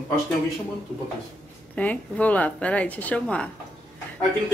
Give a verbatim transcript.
Acho que tem alguém chamando tu, Patrícia. Tem? Vou lá, peraí, deixa eu chamar. Aqui não tem